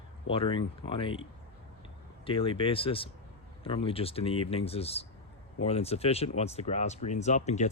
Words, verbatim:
watering on a daily basis. Normally just in the evenings is more than sufficient once the grass greens up and gets